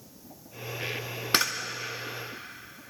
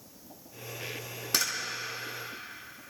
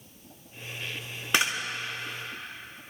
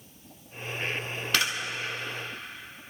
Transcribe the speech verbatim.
(no speech)